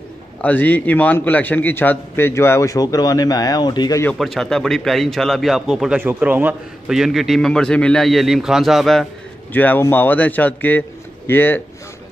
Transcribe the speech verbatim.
अजी ईमान कलेक्शन की छत पे जो है वो शो करवाने में आया हूँ। ठीक है, ये ऊपर छत है बड़ी प्यारी, इंशाल्लाह अभी आपको ऊपर का शो करवाऊँगा। तो ये उनकी टीम मेंबर से मिलना है। ये अलीम खान साहब है जो है वो मावद हैं छत के। ये